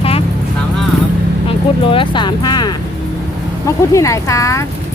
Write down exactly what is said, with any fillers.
ฮะสามห้าครับมังคุดโลละสามห้ามังคุดที่ไหนคะ